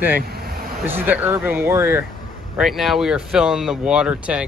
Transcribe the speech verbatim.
thing. This is the Urban Warrior. Right now we are filling the water tank.